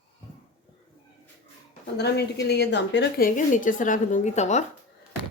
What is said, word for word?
पंद्रह मिनट के लिए दम पे रखेंगे। नीचे से रख दूंगी तवा